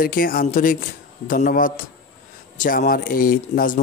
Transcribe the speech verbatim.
আন্তরিক ধন্যবাদ যে আমার এই নাজমুল